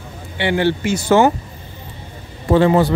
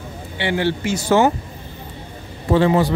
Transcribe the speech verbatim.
En el piso podemos ver